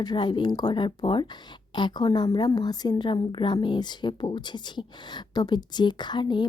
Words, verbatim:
Driving করার পর এখন আমরা মহসিনরাম গ্রামে এসে পৌঁছেছি। তবে যেখানে